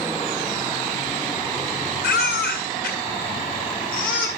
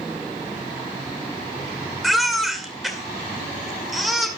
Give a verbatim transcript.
(no speech)